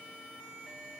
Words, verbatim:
(no speech)